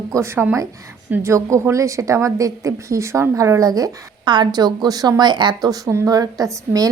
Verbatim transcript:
যজ্ঞর সময় যজ্ঞ হলে সেটা আমার দেখতে ভীষণ ভালো লাগে। আর যজ্ঞর সময় এত সুন্দর একটা স্মেল